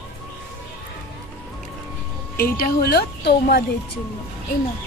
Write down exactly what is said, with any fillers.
এইটা হলো তোমাদের জন্য, এই না।